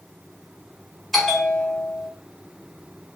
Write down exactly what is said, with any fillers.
(no speech)